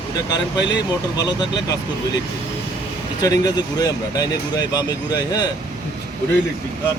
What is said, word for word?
এটা কারেন্ট পাইলেই মোটর ভালো থাকলে কাজ করবে ইলেকট্রিক। স্টার্টিংটা যে ঘুরাই আমরা ডাইনে ঘুরাই বামে ঘুরাই, হ্যাঁ ওটাই ইলেকট্রিক। আর